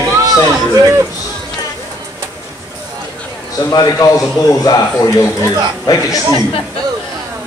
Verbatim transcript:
Sanders. Somebody calls a bullseye for you over here. Make it smooth.